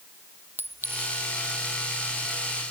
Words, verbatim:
(no speech)